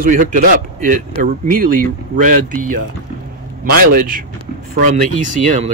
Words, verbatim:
As we hooked it up, it immediately read the uh, mileage from the E C M.